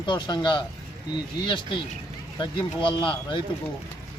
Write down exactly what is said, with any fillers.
సంతోషంగా ఈ జీఎస్టీ తగ్గింపు వలన రైతుకు